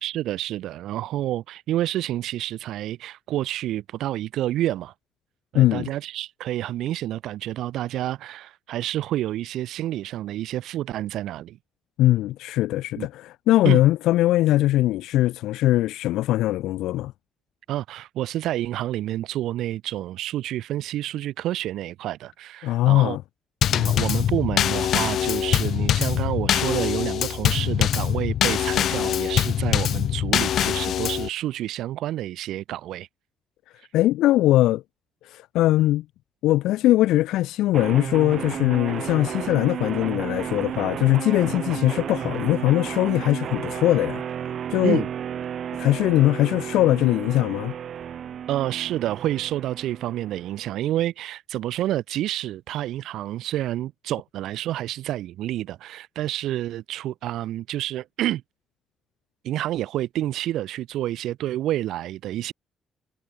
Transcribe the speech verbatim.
是的，是的。然后因为事情其实才过去不到一个月嘛，呃，大嗯。家其实可以很明显地感觉到大家还是会有一些心理上的一些负担在那里。嗯，是的，是的。那我嗯。能方便问一下，就是你是从事什么方向的工作吗？啊，我是在银行里面做那种数据分析、数据科学那一块的。然后，哦。呃，我们部门的话就是你像刚刚我说的有两个同事的岗位被裁掉，也是在我们组里，就是都是数据相关的一些岗位。诶，那我嗯，我不太确定，我只是看新闻说，就是像新西兰的环境里面来说的话，就是即便经济形势不好，银行的收益还是很不错的呀。就嗯。还是你们还是受了这个影响吗？呃，是的，会受到这一方面的影响。因为怎么说呢，即使它银行虽然总的来说还是在盈利的，但是出啊，就是银行也会定期地去做一些对未来的一些